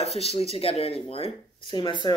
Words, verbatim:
officially together anymore. Same as Sarah.